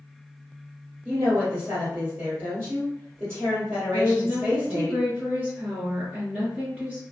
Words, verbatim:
You know what the setup is there, don't you? The Terran Federation space navy. There's nothing too great for his power, and nothing too